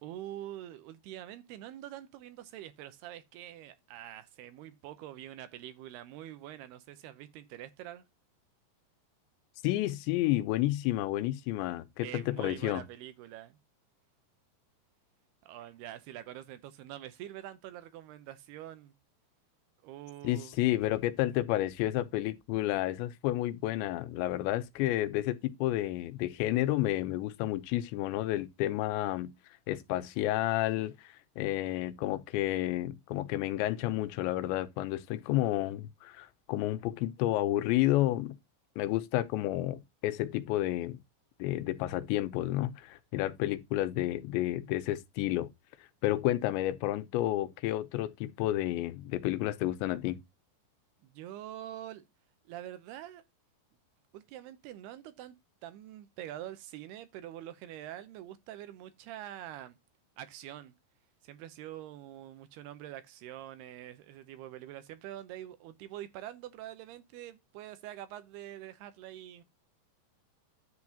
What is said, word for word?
Uh, últimamente no ando tanto viendo series, pero ¿sabes qué? Hace muy poco vi una película muy buena, no sé si has visto Interestelar. Sí, sí, buenísima, buenísima. ¿Qué tal Es te muy buena pareció? película. Oh, ya, si la conoces, entonces no me sirve tanto la recomendación. Sí, Uh, sí, pero ¿qué tal te pareció esa película? Esa fue muy buena. La verdad es que de ese tipo de, de género me, me gusta muchísimo, ¿no? Del tema espacial, eh, como que, como que me engancha mucho, la verdad. Cuando estoy como, como un poquito aburrido, me gusta como ese tipo de, de, de pasatiempos, ¿no? Mirar películas de, de, de ese estilo. Pero cuéntame, de pronto, ¿qué otro tipo de, de películas te gustan a ti? yo, la verdad, últimamente no ando tan, tan pegado al cine, pero por lo general me gusta ver mucha acción. Siempre he sido mucho un hombre de acciones, ese tipo de películas. Siempre donde hay un tipo disparando, probablemente pueda ser capaz de dejarla ahí.